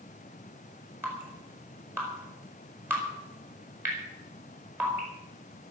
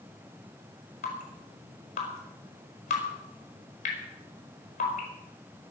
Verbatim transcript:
(no speech)